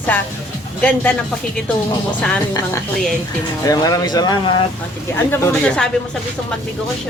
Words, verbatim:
Sa ganda ng pakikitungo mo sa aming mga kliyente mo. Kaya maraming salamat. O, sige. Ano mo masasabi mo sa gustong magnegosyo?